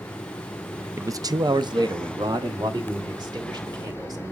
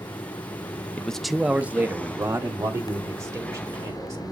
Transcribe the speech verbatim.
It was two hours later when Rod and Wabi Wood extinguished the candles and